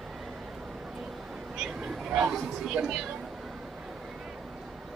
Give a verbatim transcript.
Thank you.